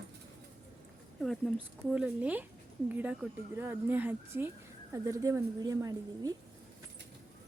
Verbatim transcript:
ಇವತ್ತು ನಮ್ಮ ಸ್ಕೂಲಲ್ಲಿ ಗಿಡ ಕೊಟ್ಟಿದ್ದರು, ಅದನ್ನೇ ಹಚ್ಚಿ ಅದರದ್ದೇ ಒಂದು ವಿಡಿಯೋ ಮಾಡಿದ್ದೀವಿ.